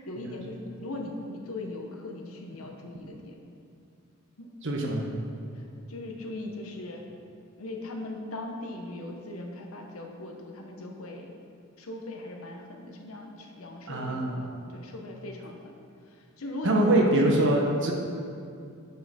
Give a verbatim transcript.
有一点就是，如果你你作为游客，你去你要注意一个点。注意什么呢？就是注意就是因为他们当地旅游资源开发比较过度，他们就会收费还是蛮狠的，就像去比方说微博，啊。对，收费非常狠。就如果你他们会比如说这